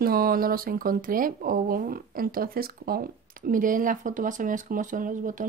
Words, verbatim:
no, no los encontré, o entonces como miré en la foto más o menos cómo son los botones.